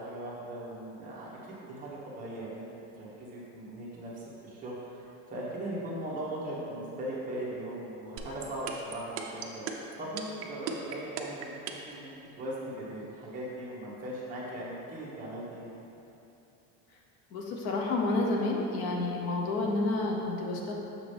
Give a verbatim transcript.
أيوه، أكيد دي حاجة طبيعية إن أنتِ تركّزي إن أنتِ نَفْسِك في الشغل، فأكيد هيكون الموضوع مُتعب بالنسبة لِك باقي اليوم، وحاجة صعبة بصراحة جدًا. طَب ممكن تجرّبي أي حاجة بحيث إن أنتِ توازني بين الحاجات دي وما نفعش معاكِ، يعني احكي لي أنتِ عملتِ إيه؟ بُص بصراحة هو أنا زمان يعني موضوع إن أنا كنت باشتغل